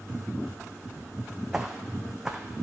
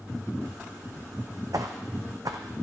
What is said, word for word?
(no speech)